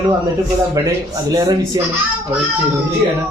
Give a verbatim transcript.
വന്നിട്ട് ഇപ്പോൾ ഇവിടെ അതിലേറെ ബിസിയാണ് ചെയ്തുകൊണ്ടിരിക്കുകയാണ്.